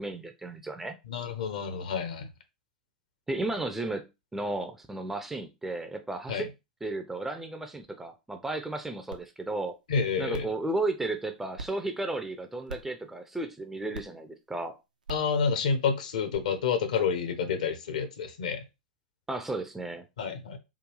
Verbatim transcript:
メインでやってるんですよね。なるほど、なるほど。はいはい。で、今のジムのそのマシンって、やっぱ走っはい。てると、ランニングマシンとか、まあ、バイクマシンもそうですけど、えなんかえ、ええ、こう動いてるとやっぱ消費カロリーがどんだけとか数値で見れるじゃないですか。ああ、なんか心拍数とかと、あとカロリーが出たりするやつですね。あ、そうですね。はいはい。